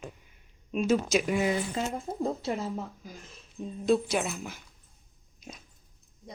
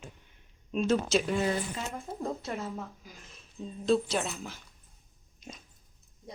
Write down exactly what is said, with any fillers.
दुख काय कसं दुख चढामा दुख चढामा